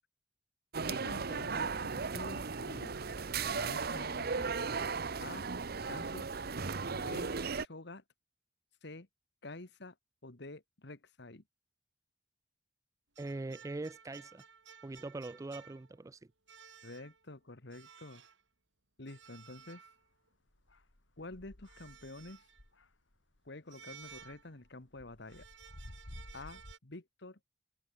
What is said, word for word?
Shogat, se, Kaisa o de Rek'Sai. Eh, es Kaisa. Un poquito pelotuda la pregunta, pero sí. Correcto, correcto. Listo, entonces, ¿cuál de estos campeones puede colocar una torreta en el campo de batalla? A. Víctor,